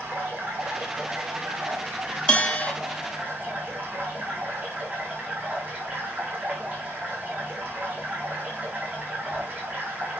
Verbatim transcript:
(no speech)